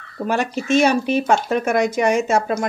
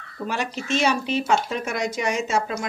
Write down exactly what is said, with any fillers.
तुम्हाला किती आमटी पातळ करायची आहे त्याप्रमाणे